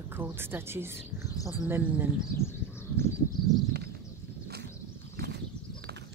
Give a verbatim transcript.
called statues of Memnon.